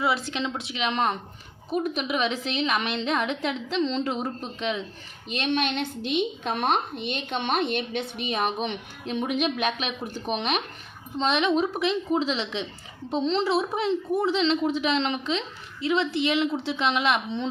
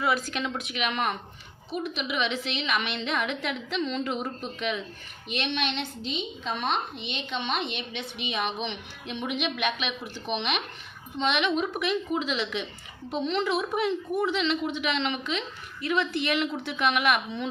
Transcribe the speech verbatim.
வரிசை கண்டுபிடிச்சிக்கலாமா? கூட்டுத்தொடர் வரிசையில் அமைந்த அடுத்தடுத்த மூன்று உறுப்புகள் ஏ மைனஸ் டி கமா ஏ கமா ஏ ப்ளஸ் டி ஆகும். இது முடிஞ்ச பிளாக் கலர் கொடுத்துக்கோங்க. முதல்ல உறுப்புகளின் கூடுதலுக்கு இப்போ மூன்று உறுப்புகளின் கூடுதல் என்ன கொடுத்துட்டாங்க? நமக்கு இருபத்தி ஏழுன்னு கொடுத்துருக்காங்களா? மூன்று